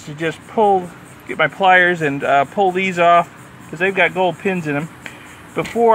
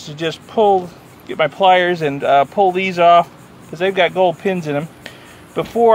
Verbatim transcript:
To just pull, get my pliers and uh, pull these off because they've got gold pins in them. Before